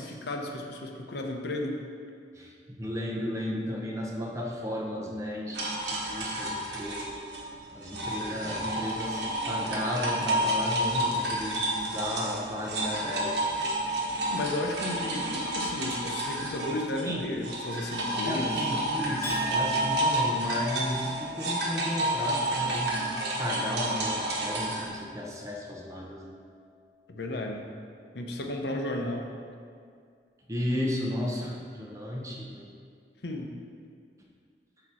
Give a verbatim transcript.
massificados que as pessoas procuravam emprego? Lembro, lembro também nas plataformas, né? A gente porque as empresas, as empresas pagavam para falar com a gente poder usar a página web. Mas eu acho que os recrutadores devem ter fazer esse tipo de coisa. Assim também, mas por isso não tem prazo pagar uma plataforma para ter acesso às vagas. Né? É verdade. A gente precisa comprar um jornal. Isso, nossa, jornal antigo. Hum.